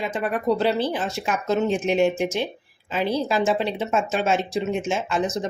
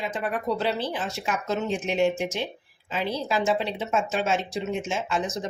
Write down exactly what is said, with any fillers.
आता बघा खोबरं मी असे काप करून घेतलेले आहेत त्याचे, आणि कांदा पण एकदम पातळ बारीक चिरून घेतलाय, आलं सुद्धा